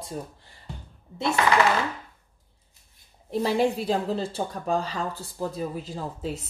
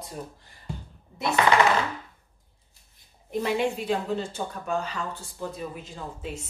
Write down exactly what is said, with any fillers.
to. This one, in my next video, I'm going to talk about how to spot the origin of this.